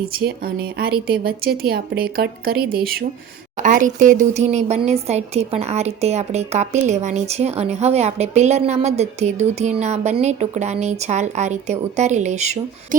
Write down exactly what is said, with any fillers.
છે અને આ રીતે વચ્ચેથી આપણે કટ કરી દઈશું। આ રીતે દૂધીની બંને સાઈડથી પણ આ રીતે આપણે કાપી લેવાની છે અને હવે આપણે પિલરના મદદથી દૂધીના બંને ટુકડાની છાલ આ રીતે ઉતારી લઈશું।